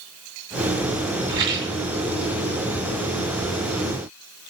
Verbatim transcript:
(no speech)